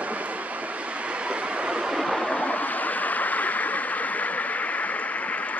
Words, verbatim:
(no speech)